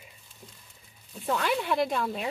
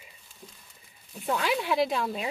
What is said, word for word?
So I'm headed down there